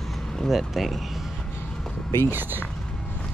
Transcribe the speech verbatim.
Look at that thing. Beast.